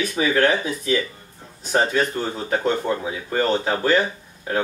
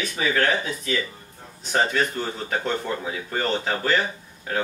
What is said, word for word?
Числительные вероятности соответствуют вот такой формуле. P от A B